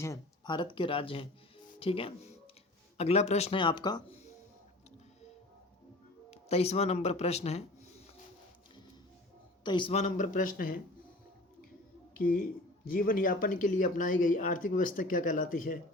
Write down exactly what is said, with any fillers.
हैं, भारत के राज्य हैं। ठीक है, अगला प्रश्न है आपका तेईसवां नंबर प्रश्न है तेईसवां नंबर प्रश्न है कि जीवन यापन के लिए अपनाई गई आर्थिक व्यवस्था क्या कहलाती है।